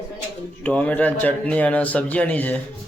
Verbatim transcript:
ટોમેટા ચટણી અને સબ્જી આની છે.